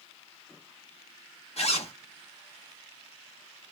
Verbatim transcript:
(no speech)